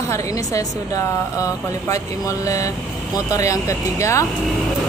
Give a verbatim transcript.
Hari ini saya sudah uh, qualified IMOLE motor yang ketiga.